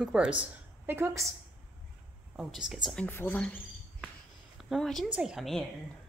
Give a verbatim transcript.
Kookaburras. Hey, Cooks. I'll just get something for them. No, I didn't say come in.